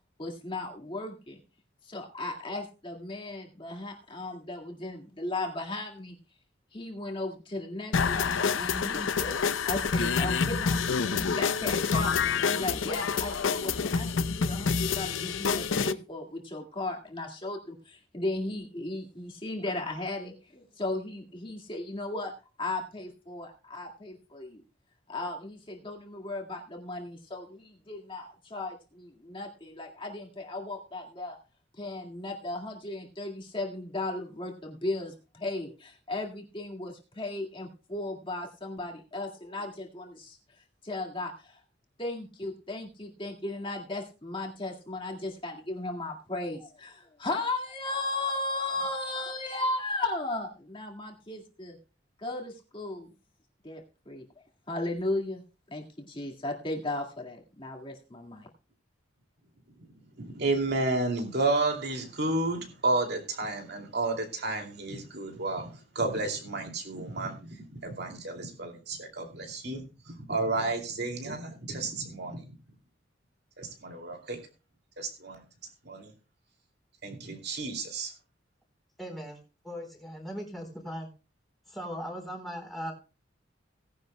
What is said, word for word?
was not working. So I asked the man behind um that was in the line behind me. He went over to the next one. I said, I'm like, yeah, I for with your car, and I showed him, and then he he he seen that I had it, so he he said, you know what, I pay for it, I pay for you. Um, he said, don't even worry about the money. So he did not charge me nothing. Like I didn't pay. I walked out there paying nothing. one hundred thirty-seven dollars worth of bills paid. Everything was paid in full by somebody else, and I just want to tell God, thank you, thank you, thank you. And I, that's my testimony. I just got to give him my praise. Hallelujah! Now my kids could go to school debt free. Hallelujah. Thank you, Jesus. I thank God for that. Now rest my mic. Amen. God is good all the time, and all the time He is good. Wow. God bless you, mighty woman, Evangelist Valencia. God bless you. All right, Zania, testimony. Testimony, real quick. Testimony, testimony. Thank you, Jesus. Amen. Glory to God. Let me testify. So I was on my uh,